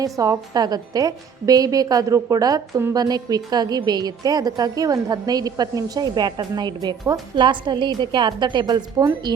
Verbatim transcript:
Soft ಆಗುತ್ತೆ. ಬೇಯಬೇಕಾದ್ರೂ ಕೂಡ ತುಂಬಾ ಕ್ವಿಕ್ಕಾಗಿ ಬೇಯುತ್ತೆ. ಅದಕ್ಕಾಗಿ ಒಂದು ಹದಿನೈದು ಇಪ್ಪತ್ತು ನಿಮಿಷ ಈ ಬ್ಯಾಟರ್ನ ಇಡಬೇಕು. ಲಾಸ್ಟಲ್ಲಿ ಇದಕ್ಕೆ ಅರ್ಧ ಟೇಬಲ್ ಸ್ಪೂನ್